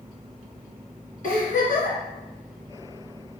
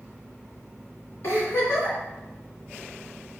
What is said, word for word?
(no speech)